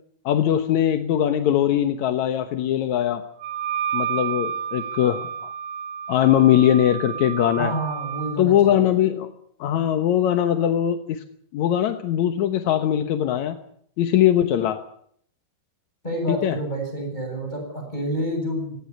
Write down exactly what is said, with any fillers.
अब जो उसने एक दो गाने ग्लोरी निकाला या फिर ये लगाया, मतलब एक आई एम अ मिलियनेयर करके एक गाना हाँ है, हाँ वो तो गाना वो अच्छा गाना भी, हाँ वो गाना मतलब इस वो गाना दूसरों के साथ मिलके बनाया, इसलिए वो चला। सही ठीक बात है है। फिर भाई, सही कह रहे हो, मतलब अकेले जो